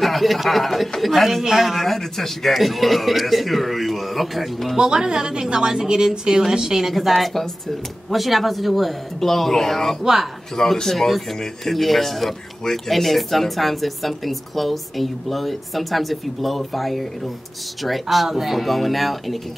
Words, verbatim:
I, had, I, had, I had to touch the guy in the world, man. See where he was. Okay. Well, one of the other things I wanted to get into is Sheena, because I. supposed to. What's she not supposed to do? What? Blow them out. Why? Because all the smoke and it, it yeah. messes up your wick. And, and then sometimes if something's close and you blow it, sometimes if you blow a fire, it'll stretch oh, before man. going out and it can